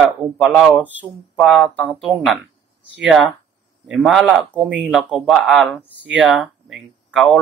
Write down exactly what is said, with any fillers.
umpalao sumpa tangtungan. Siya may mala kuming lakobaal siya may kaol